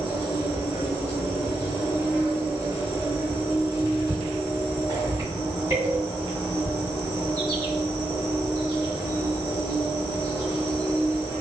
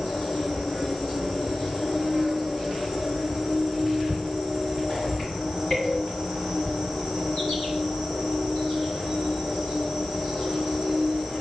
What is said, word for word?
(no speech)